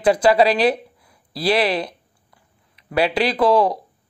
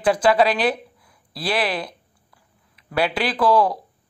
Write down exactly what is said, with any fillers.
चर्चा करेंगे। ये बैटरी को